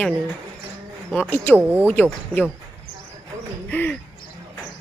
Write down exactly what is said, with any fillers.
นี่อ๋ออีจูจูอยู่